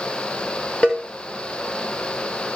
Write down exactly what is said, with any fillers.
(no speech)